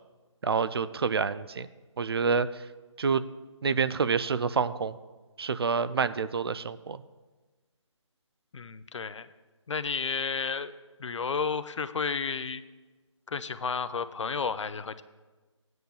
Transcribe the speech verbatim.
然后就特别安静。我觉得就那边特别适合放空，适合慢节奏的生活。嗯，对。那你旅游是会更喜欢和朋友还是和